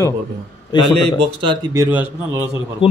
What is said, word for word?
তাহলে এই বক্সটা আর কি বের হয়ে আসবে না, লড়াচড়া করবে।